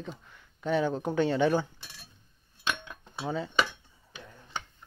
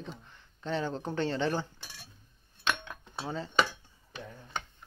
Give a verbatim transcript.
Cái này là công trình ở đây luôn. Ngon đấy.